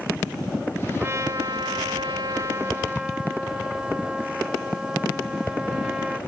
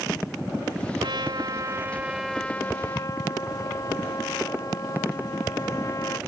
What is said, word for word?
(no speech)